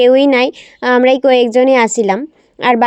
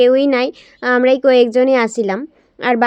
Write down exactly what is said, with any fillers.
কেউই নাই, আমরাই কয়েকজনই আসিলাম। আর